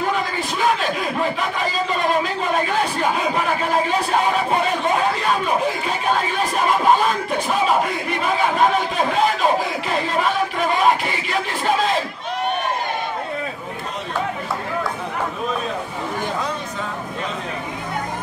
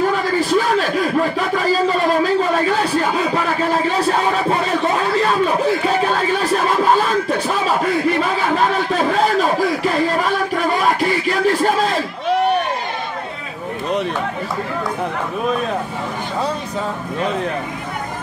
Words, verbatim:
Una división lo está trayendo los domingos a la iglesia para que la iglesia ore por él. Coge diablo, que es que la iglesia va para adelante, ¿sabes? Y va a agarrar el terreno que Jehová le entregó aquí. ¿Quién dice amén? Gloria. Gloria. Gloria.